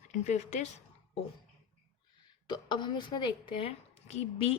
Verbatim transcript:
And fifth is ओ। तो अब हम इसमें देखते हैं कि बी